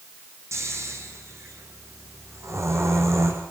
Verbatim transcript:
(no speech)